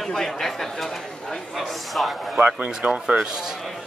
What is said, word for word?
Blackwing's going first.